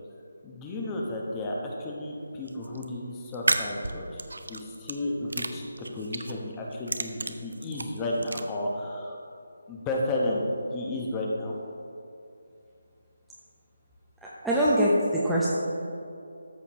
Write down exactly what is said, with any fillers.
Do you know that there are actually people who didn't suffer but they still reached the position he actually he is right now, or better than he is right now? I don't get the question.